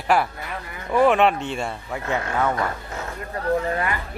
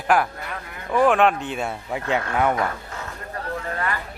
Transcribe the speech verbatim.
โอ้นอนดีแต่ว่าแจกหนาวว่ะ